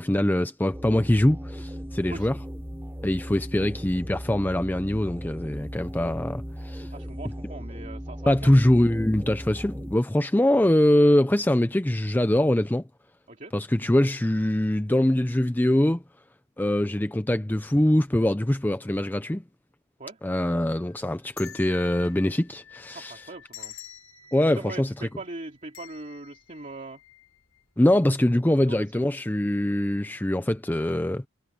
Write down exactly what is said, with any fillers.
Au final, c'est pas, pas moi qui joue, c'est les joueurs. Et il faut espérer qu'ils performent à leur meilleur niveau, donc c'est quand même pas... Ah, je comprends, je comprends, mais euh, ça, ça pas toujours une tâche facile. Bah, franchement, euh, après c'est un métier que j'adore honnêtement. Okay. Parce que tu vois, je suis dans le milieu du jeu vidéo, euh, j'ai des contacts de fou, je peux voir, du coup je peux voir tous les matchs gratuits. Ouais. Euh, donc ça a un petit côté euh, bénéfique. Ah, c'est incroyable, ça, par exemple. Ouais, franchement, c'est très cool. Les... Tu payes pas le, le stream euh... Non, parce que du coup, en fait, directement, je suis, je suis en fait, euh...